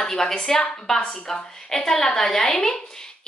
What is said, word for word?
que sea básica. Esta es la talla eme